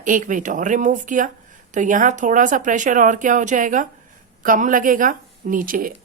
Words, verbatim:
एक वेट और रिमूव किया तो यहाँ थोड़ा सा प्रेशर और क्या हो जाएगा, कम लगेगा, नीचे